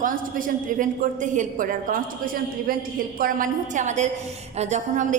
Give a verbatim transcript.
Constipation prevent করতে help করে। আর constipation prevent help করা মানে হচ্ছে আমাদের যখন আমরা